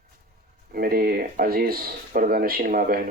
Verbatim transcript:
मेरे अजीज़ पर्दानशीन माँ बहनों,